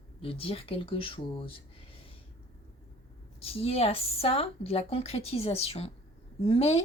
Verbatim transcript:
de dire quelque chose, qui est à ça de la concrétisation, mais